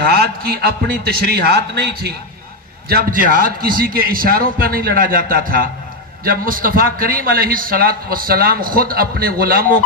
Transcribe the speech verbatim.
जिहाद की अपनी तशरीहात नहीं थी। जब जिहाद किसी के इशारों पर नहीं लड़ा जाता था, जब मुस्तफ़ा करीम अलैहिस्सलातु वस्सलाम खुद अपने गुलामों